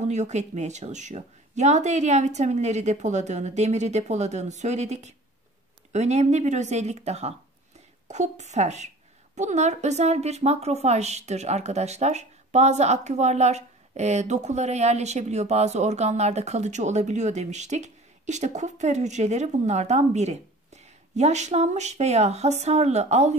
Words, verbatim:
onu yok etmeye çalışıyor. Yağda eriyen vitaminleri depoladığını, demiri depoladığını söyledik. Önemli bir özellik daha. Kupfer. Bunlar özel bir makrofajdır arkadaşlar. Bazı aküvarlar e, dokulara yerleşebiliyor, bazı organlarda kalıcı olabiliyor demiştik. İşte kupfer hücreleri bunlardan biri. Yaşlanmış veya hasarlı al